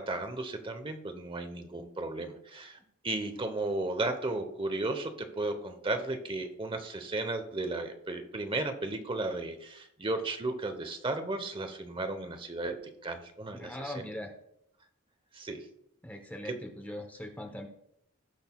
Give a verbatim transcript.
adaptándose también, pues no hay ningún problema. Y como dato curioso, te puedo contar de que unas escenas de la pe- primera película de George Lucas de Star Wars las filmaron en la ciudad de Tikal, una de las Ah, escenas. mira, Sí. ¿Qué, excelente, pues yo soy fan también.